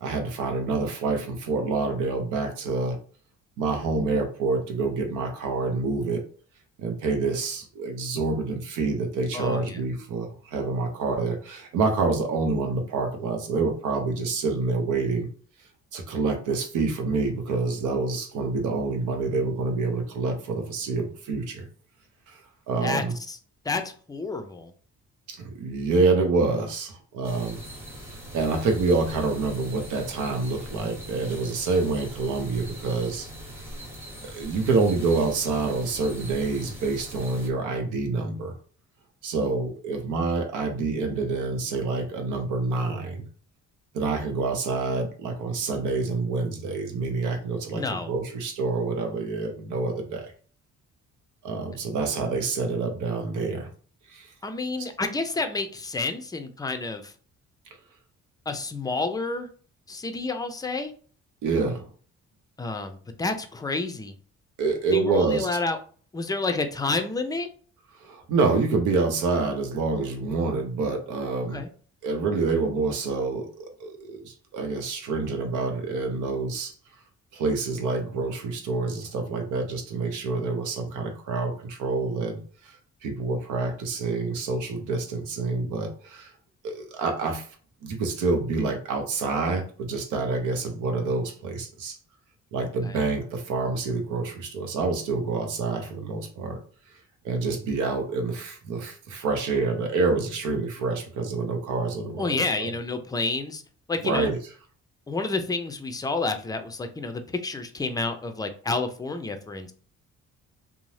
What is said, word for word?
I had to find another flight from Fort Lauderdale back to my home airport to go get my car and move it and pay this exorbitant fee that they Oh, charged yeah. me for having my car there. And my car was the only one in the parking lot, so they were probably just sitting there waiting to collect this fee from me because that was going to be the only money they were going to be able to collect for the foreseeable future. Um, That's that's horrible. yeah, it was. Um, and I think we all kind of remember what that time looked like. And it was the same way in Colombia because you could only go outside on certain days based on your I D number. So if my I D ended in, say, like a number nine, then I could go outside like on Sundays and Wednesdays, meaning I can go to like the No. grocery store or whatever, yeah, but no other day. Um, so that's how they set it up down there. I mean, I guess that makes sense in kind of a smaller city, I'll say. Yeah, Um, but that's crazy. it, They it were only was. allowed out. Was there like a time limit? No, you could be outside as long as you wanted, but um, Okay. and really they were more so, uh, I guess, stringent about it in those places like grocery stores and stuff like that, just to make sure there was some kind of crowd control and people were practicing social distancing. But I, I you could still be like outside, but just not, I guess, in one of those places, like the Okay. bank, the pharmacy, the grocery store. So I would still go outside for the most part and just be out in the, f- the, f- the fresh air. The air was extremely fresh because there were no cars on the Well, road. yeah, you So, know, no planes. Like, you know, right. one of the things we saw after that was like, you know, the pictures came out of like California, for instance,